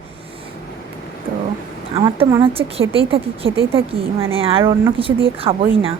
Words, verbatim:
তো আমার তো মনে হচ্ছে খেতেই থাকি খেতেই থাকি মানে আর অন্য কিছু দিয়ে খাবোই না।